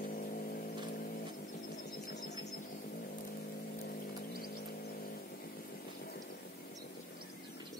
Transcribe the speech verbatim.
(no speech)